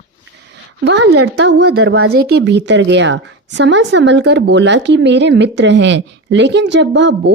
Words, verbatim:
वह लड़ता हुआ दरवाजे के भीतर गया, संभल संभल कर बोला कि मेरे मित्र हैं, लेकिन जब वह बोल